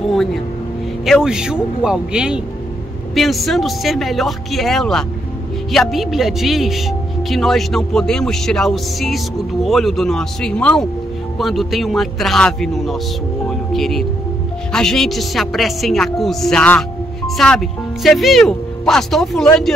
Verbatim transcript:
Eu julgo alguém pensando ser melhor que ela. E a Bíblia diz que nós não podemos tirar o cisco do olho do nosso irmão quando tem uma trave no nosso olho, querido. A gente se apressa em acusar, sabe? Você viu? Pastor fulano de